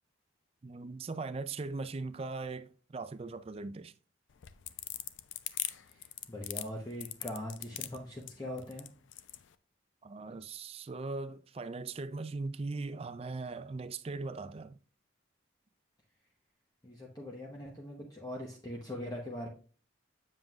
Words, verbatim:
It's a finite state machine का एक graphical representation. बढ़िया। और फिर ट्रांजिशन फंक्शंस क्या होते हैं? फाइनाइट स्टेट मशीन की हमें नेक्स्ट स्टेट बताते हैं। ये सब तो बढ़िया। मैंने तुम्हें कुछ और स्टेट्स वगैरह के बारे